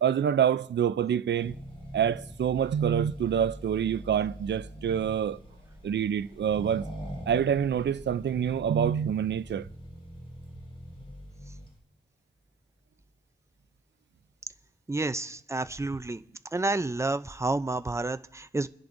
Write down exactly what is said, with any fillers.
Arjuna doubts Draupadi pain adds so much colors to the story you can't just uh, read it uh, once. Every time you notice something new about human nature. Yes, absolutely. And I love how Mahabharat is